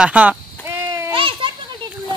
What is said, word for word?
Eh, saya